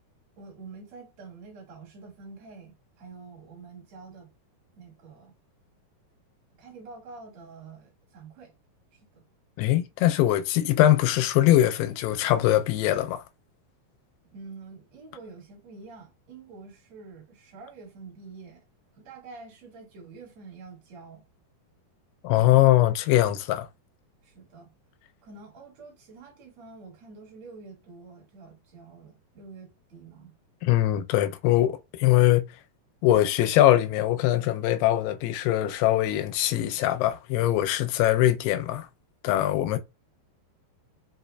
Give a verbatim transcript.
我我们在等那个导师的分配，还有我们交的那个开题报告的反馈。是的。哎，但是我记一般不是说六月份就差不多要毕业了吗？嗯，英国有些不一样，英国是十二月份毕业，大概是在九月份要交。哦，这个样子啊。是的，可能欧洲其他地方我看都是六月多就要交了，六月底吗？嗯，对，不过因为我学校里面，我可能准备把我的毕设稍微延期一下吧，因为我是在瑞典嘛，但我们